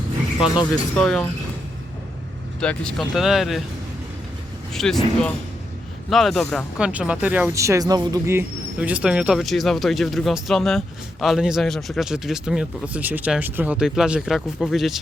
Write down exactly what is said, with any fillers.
Panowie stoją. Tu jakieś kontenery. Wszystko. No ale dobra, kończę materiał. Dzisiaj znowu długi, dwudziestominutowy, czyli znowu to idzie w drugą stronę, ale nie zamierzam przekraczać dwudziestu minut, po prostu dzisiaj chciałem jeszcze trochę o tej plaży Kraków powiedzieć.